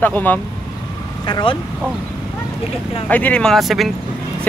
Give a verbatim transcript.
Ako, ma'am. Karon? Oh. Dili lang. Ay, dili mga seven